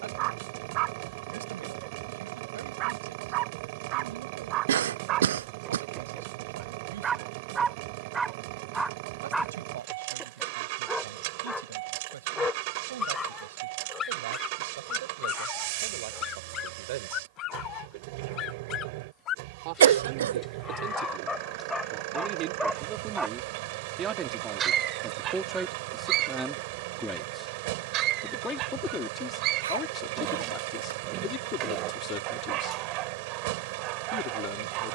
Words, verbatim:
After sending it attentively, any hint will have been moved, he identified it as the portrait of Sir Graham Graves. But the great probabilities are accepted in practice as equivalent to certainties. He would have learned